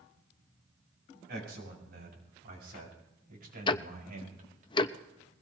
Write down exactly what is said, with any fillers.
Excellent, Ned, I said, extending my hand.